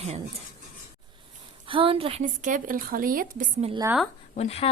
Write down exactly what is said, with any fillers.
هند. هون رح نسكب الخليط بسم الله ونحاول